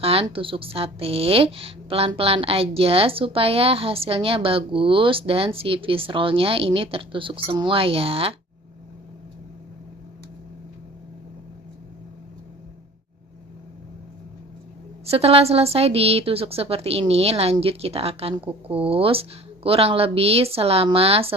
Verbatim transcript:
menggunakan tusuk sate, pelan-pelan aja supaya hasilnya bagus dan si fish rollnya ini tertusuk semua ya. Setelah selesai ditusuk seperti ini, lanjut kita akan kukus kurang lebih selama